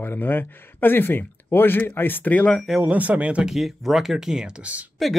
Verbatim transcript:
Não é? Mas enfim, hoje a estrela é o lançamento aqui, Rocker quinhentos. Pegando